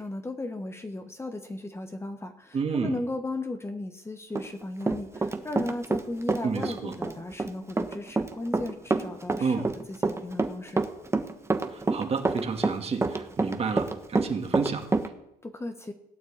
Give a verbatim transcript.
呢，都被认为是有效的情绪调节方法。它们能嗯，够帮助整理思绪、释放压力，让人啊在不依赖外部没错。表达时呢获得支持。关键是找到适合嗯，自己的平衡方式。好的，非常详细，明白了，感谢你的分享。不客气。